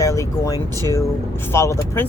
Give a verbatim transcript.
going to follow the principle